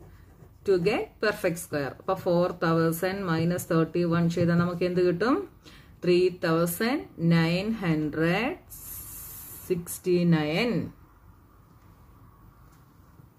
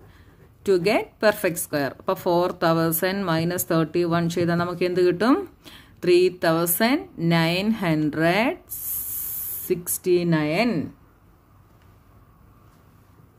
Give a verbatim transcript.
to get perfect square. അപ്പോൾ four thousand minus thirty-one ചെയ്താൽ നമുക്ക് എന്ത് കിട്ടും? three thousand nine hundred sixty-nine.